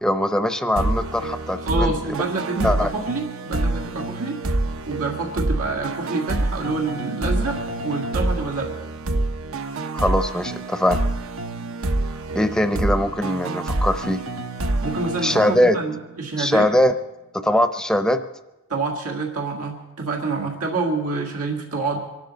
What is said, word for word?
يبقى متماشي مع لون الطرحة بتاعت اه البنت كده. البدله تبقى لا كحلي، بدله تبقى كحلي، وجرافطه تبقى كحلي فاتح او اللي هو الازرق، والطرحه تبقى زرقاء. خلاص ماشي اتفقنا. ايه تاني كده ممكن نفكر فيه؟ ممكن مثلا نفكر الشهادات مثلا الشهادات. الشهادات انت طبعت الشهادات؟ طبعات الشهادات طبعا، اه اتفقنا مع مكتبه وشغالين في الطباعات.